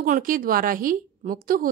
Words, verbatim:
गुण के द्वारा ही मुक्त होते